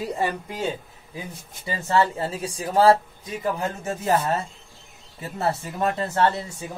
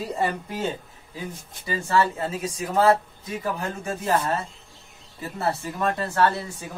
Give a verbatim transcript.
MPa इन tensile यानी कि sigma T का वैल्यू दे दिया है कितना, सिग्मा टेंसाइल इन सिग्मा